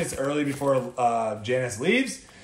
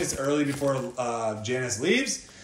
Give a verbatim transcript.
It's early before uh, Janice leaves.